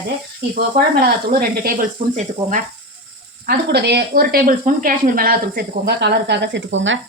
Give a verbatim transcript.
இப்போ குழம்பு மிளகாத்தூள் ரெண்டு டேபிள் ஸ்பூன் சேர்த்துக்கோங்க. அது கூடவே ஒரு டேபிள் ஸ்பூன் காஷ்மீர் மிளகாத்தூள் சேர்த்துக்கோங்க, கலருக்காக சேர்த்துக்கோங்க.